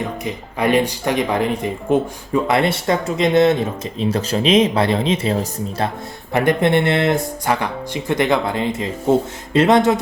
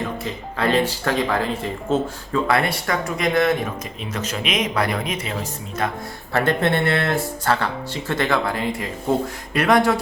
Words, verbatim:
이렇게 아일랜드 식탁이 마련이 되어 있고, 이 아일랜드 식탁 쪽에는 이렇게 인덕션이 마련이 되어 있습니다. 반대편에는 사각 싱크대가 마련이 되어 있고, 일반적인